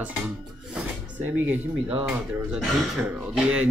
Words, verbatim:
Sem이 계십니다. There was a teacher. 어디에